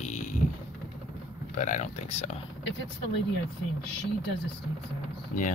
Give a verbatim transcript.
but I don't think so. If it's the lady I think, she does estate sales. Yeah.